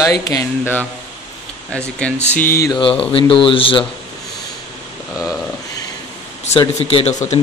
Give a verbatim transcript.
like, and uh, as you can see, the Windows uh, uh, certificate of authentication